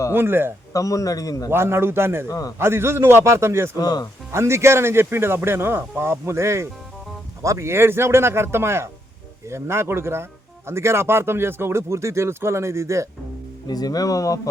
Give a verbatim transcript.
ఊన్లే తమ్ముడిని అడిగింది, వాడిని అడుగుతానే అది చూసి నువ్వు అపార్థం చేసుకున్నావు. అందుకే నేను చెప్పిండేది అప్పుడేను. పాపములే పాప ఏడిసినప్పుడే నాకు అర్థమయ్యా, ఏం నా కొడుకురా, అందుకే అపార్థం చేసుకోకూడదు, పూర్తిగా తెలుసుకోవాలనేది ఇదే. నిజమే మామ.